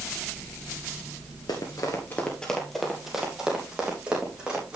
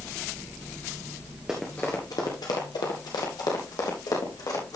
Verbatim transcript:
(no speech)